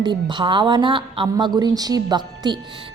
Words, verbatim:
భావన, అమ్మ గురించి భక్తి